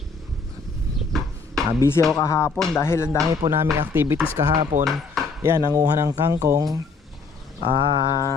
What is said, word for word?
uh, busy ako kahapon dahil ang dami po naming activities kahapon. Yan, nanguha ng kangkong. Ah uh,